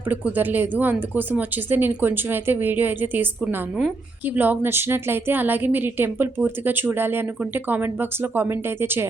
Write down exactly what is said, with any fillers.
ఇప్పుడు కుదరలేదు, అందుకోసం వచ్చేస్తే నేను కొంచెం అయితే వీడియో అయితే తీసుకున్నాను. ఈ వ్లాగ్ నచ్చినట్లయితే అలాగే మీరు ఈ టెంపుల్ పూర్తిగా చూడాలి అనుకుంటే కామెంట్ బాక్స్లో కామెంట్ అయితే చేయండి.